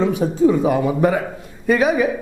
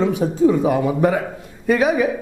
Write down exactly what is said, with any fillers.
ಸತ್ಯವ್ರತ ಮತ್ ಬೇರೆ. ಹೀಗಾಗಿ